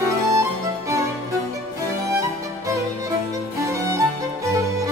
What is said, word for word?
(no speech)